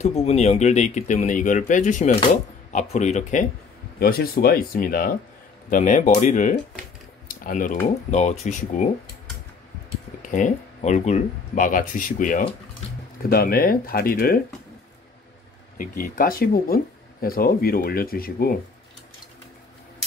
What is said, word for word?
부분이 연결되어 있기 때문에 이거를 빼주시면서 앞으로 이렇게 여실 수가 있습니다. 그 다음에 머리를 안으로 넣어 주시고 이렇게 얼굴 막아 주시고요. 그 다음에 다리를 여기 가시 부분 해서 위로 올려 주시고